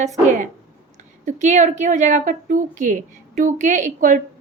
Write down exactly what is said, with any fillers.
दस के है, तो के और के हो जाएगा आपका टू के। टू के इक्वल